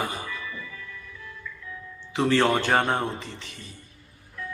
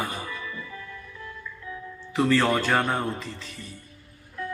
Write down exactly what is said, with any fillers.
তুমি অজানা অতিথি।